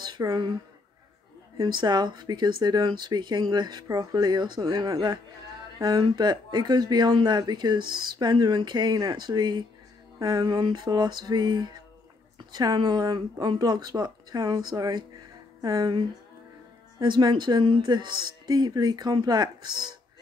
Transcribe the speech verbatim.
from himself because they don't speak English properly or something like that. Um, but it goes beyond that because Spender and Kane actually um, on Philosophy channel, um, on Blogspot channel, sorry, um, has mentioned this deeply complex